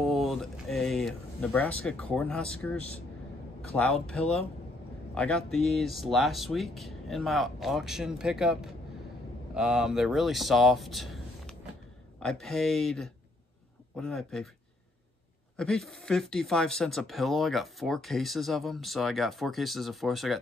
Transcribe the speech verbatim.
A Nebraska Cornhuskers cloud pillow. I got these last week in my auction pickup. Um, they're really soft. I paid, what did I pay for? I paid fifty-five cents a pillow. I got four cases of them. So I got four cases of four. So I got